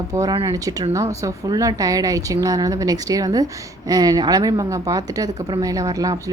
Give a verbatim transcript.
போகிறோன்னு நினச்சிட்டு இருந்தோம். ஸோ ஃபுல்லாக டயர்ட் ஆகிடுச்சிங்களா, அதனால தான் இப்போ நெக்ஸ்ட் இயர் வந்து அலமேல் மங்கை பார்த்துட்டு அதுக்கப்புறம் மேலே வரலாம் அப்படின்னு